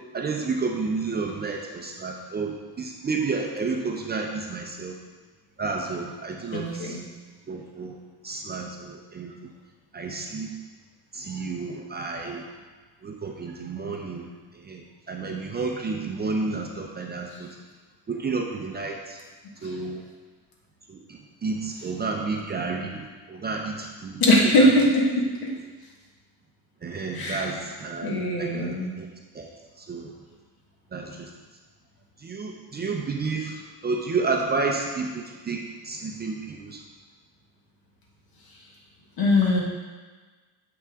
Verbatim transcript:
I don't need to wake up in the middle of night for snack, or it's, maybe I, I wake up to go and eat myself. That's all. I do not Okay. go for snacks or anything. I sleep till I wake up in the morning. Eh, I might be hungry in the morning and stuff like that, but waking up in the night to to e- eat or go and make garri or go and eat food, eh, that's uh, I can Yeah. relate to that. So that's just it. Do you do you believe or do you advise people to take sleeping pills?